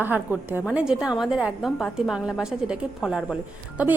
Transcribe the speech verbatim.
আহার করতে হয়, মানে যেটা আমাদের একদম পাতি বাংলা ভাষা যেটাকে ফলার বলে। তবে